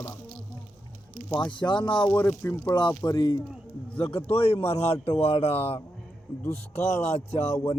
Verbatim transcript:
पाषाणावर पिंपळा परी जगतोय मराठवाडा, दुष्काळाच्या वन